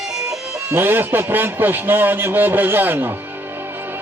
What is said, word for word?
No jest to prędkość no niewyobrażalna.